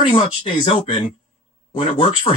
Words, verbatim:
pretty much stays open when it works for him.